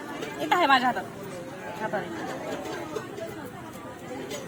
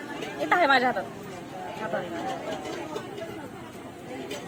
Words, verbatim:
इथं आहे माझ्या हातात हातात